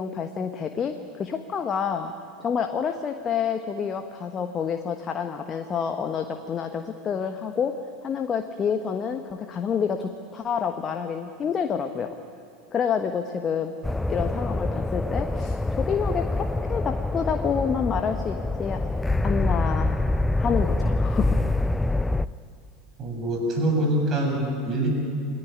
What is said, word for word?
발생 대비 그 효과가 정말 어렸을 때 조기 유학 가서 거기서 자라나면서 언어적, 문화적 습득을 하고 하는 거에 비해서는 그렇게 가성비가 좋다라고 말하기는 힘들더라고요. 그래가지고 지금 이런 상황을 봤을 때 조기 유학이 그렇게 나쁘다고만 말할 수 있지 않나 하는 거죠. 어, 뭐 들어보니까 일리